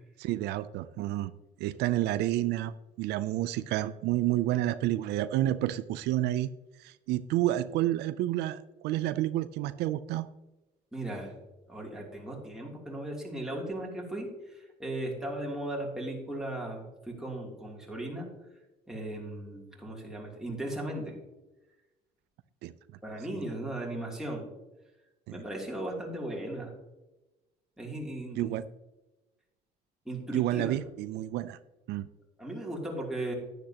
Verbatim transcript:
Sí, de auto. Mm. Están en la arena y la música, muy, muy buena las películas. Y hay una persecución ahí. ¿Y tú, eh, cuál, la película, cuál es la película que más te ha gustado? Mira, ahorita tengo tiempo que no voy al cine y la última vez que fui eh, estaba de moda la película, fui con, con mi sobrina, em, ¿cómo se llama? Intensamente, Intensamente, para sí. niños, ¿no? De animación. Me Eh, pareció bastante buena, es in- yo igual, in- yo igual la intuitiva. vi y muy buena. Mm. A mí me gustó porque